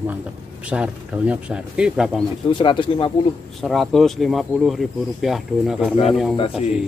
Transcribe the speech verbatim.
Mantap, besar, daunnya besar. Ini berapa Mas? Itu seratus lima puluh. seratus lima puluh ribu rupiah dona karmen yang mutasi.